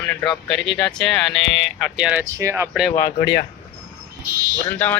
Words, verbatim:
અમને ડ્રોપ કરી દીધા છે અને અત્યારે છે આપણે વાઘોડિયા વૃંદાવન